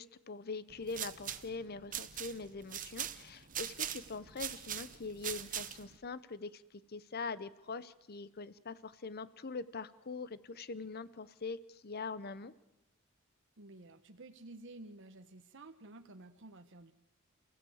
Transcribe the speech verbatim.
pour véhiculer ma pensée, mes ressentis, mes émotions. Est-ce que tu penserais justement qu'il y ait une façon simple d'expliquer ça à des proches qui connaissent pas forcément tout le parcours et tout le cheminement de pensée qu'il y a en amont? Oui, alors tu peux utiliser une image assez simple, hein, comme apprendre à faire du